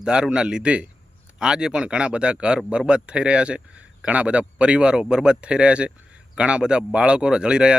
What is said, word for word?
દારૂના લીધે આજે પણ ઘણા બધા ઘર બરબાદ થઈ રહ્યા છે, ઘણા બધા પરિવારો બરબાદ થઈ રહ્યા છે, ઘણા બધા બાળકો જળી રહ્યા